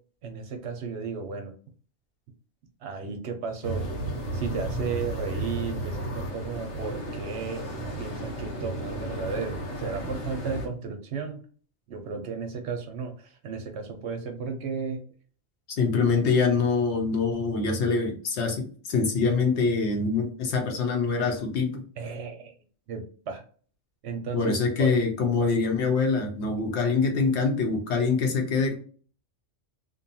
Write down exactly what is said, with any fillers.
En ese caso yo digo, bueno, ahí qué pasó, si te hace reír, te sientes cómodo, ¿por qué piensas que esto es verdadero? ¿Será por falta de construcción? Yo creo que en ese caso no. En ese caso puede ser porque Simplemente ya no, no, ya se le, o sea, si- sencillamente no- esa persona no era su tipo. eh, epa. Por Entonces, eso es por- que, como diría mi abuela, no busca a alguien que te encante, busca a alguien que se quede